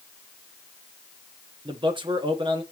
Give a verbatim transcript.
The books were open on